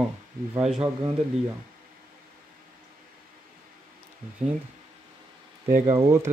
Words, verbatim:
Ó, e vai jogando ali, ó. Tá vendo? Pega outra